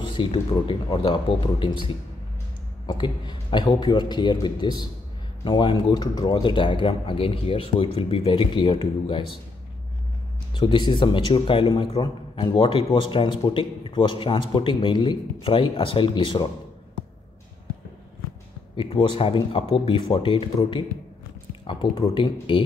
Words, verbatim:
C two protein or the apoprotein C. Okay, I hope you are clear with this. Now I am going to draw the diagram again here, so it will be very clear to you guys. So this is the mature chylomicron, and what it was transporting? It was transporting mainly triacylglycerol. It was having apo B forty-eight protein, apoprotein A,